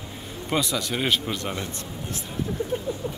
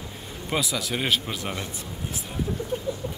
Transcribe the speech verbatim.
Posać ryż, porzawiec ministra.